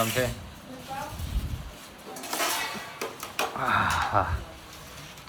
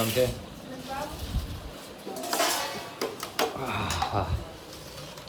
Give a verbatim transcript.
છે